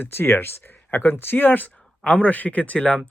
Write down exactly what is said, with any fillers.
Cheers. এখন cheers আমরা শিখেছিলাম